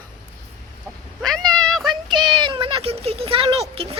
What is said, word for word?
มะนาวคนเก่งมะนาวกินกินกินข้าวลูกกิน